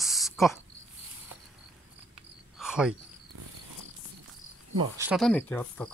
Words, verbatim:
すか。はい。まあ、したためてあった